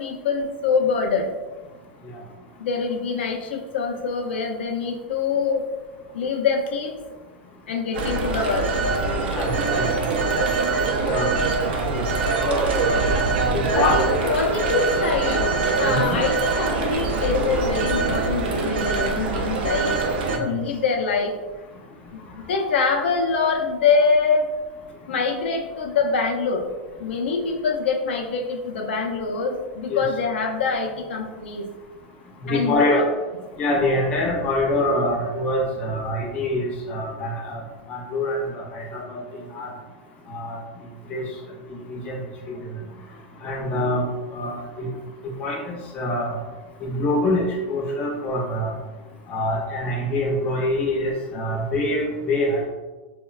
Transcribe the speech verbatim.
people so burdened. There will be night shifts also where they need to leave their sleeps and get into the work. So positive side, uh, I think positive plays a very important role in everyone's life to lead their life. They travel or they migrate to the Bangalore. Many people get migrated to the Bangalore because they Yes. have the I T companies The and corridor, yeah, the entire corridor uh, towards uh, I T is uh, Ba- uh, Bangalore and uh, Hyderabad in our uh, the place, the region which we live in. And uh, uh, the, the point is uh, the global exposure for uh, uh, an I T employee is uh, way, way high.